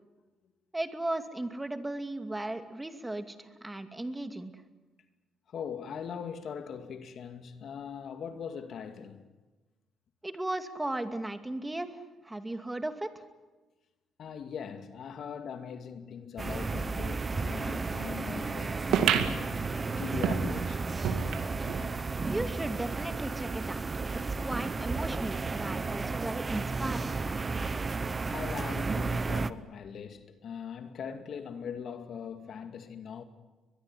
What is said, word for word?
It was incredibly well researched and engaging. Oh, I love historical fictions. Uh, what was the title? It was called The Nightingale. Have you heard of it? Uh, yes, I heard amazing things about it. You should definitely check it out. It's quite emotional but also very inspiring. Of my list. Uh, I'm currently in the middle of a fantasy novel.